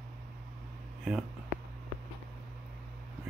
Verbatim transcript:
Ja.